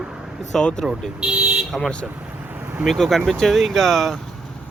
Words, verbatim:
South road ఇది commercial. మీకు కనిపించేది ఇంకా